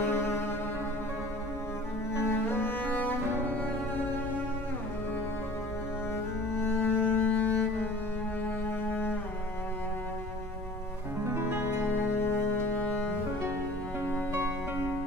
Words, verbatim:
(no speech)